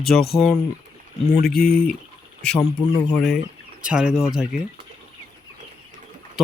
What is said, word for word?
যখন মুরগি সম্পূর্ণ ঘরে ছাড়ে দেওয়া থাকে